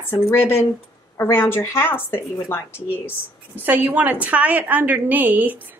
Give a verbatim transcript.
some ribbon around your house that you would like to use. So you want to tie it underneath